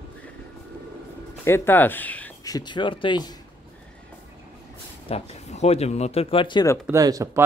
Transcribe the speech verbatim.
Этаж четвертый. Так, входим внутрь. Квартира продается по